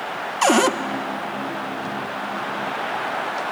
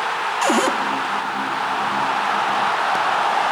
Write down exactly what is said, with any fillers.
(no speech)